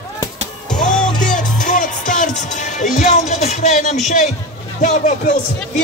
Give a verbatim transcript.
Un tiek dots starts jaungadas trēnam šeit, Daugavpils.